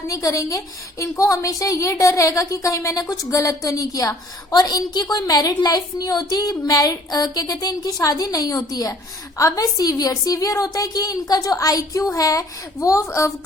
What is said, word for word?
नहीं करेंगे, इनको हमेशा ये डर रहेगा कि कहीं मैंने कुछ गलत तो नहीं किया, और इनकी कोई मैरिड लाइफ नहीं होती, मैरिड क्या कहते हैं, इनकी शादी नहीं होती है। अब है सीवियर। सीवियर होता है कि इनका जो आईक्यू है वो